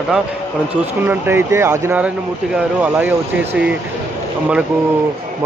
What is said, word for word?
మనం చూసుకున్నట్టయితే ఆదినారాయణమూర్తి గారు అలాగే వచ్చేసి మనకు